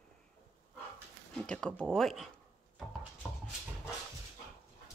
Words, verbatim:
You're a good boy.